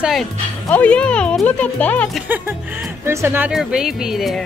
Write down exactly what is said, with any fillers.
Side. Oh yeah, look at that. There's another baby there.